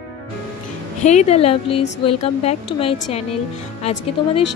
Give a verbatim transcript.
Hey the lovelies, welcome back to my channel. आज के तुम्हारे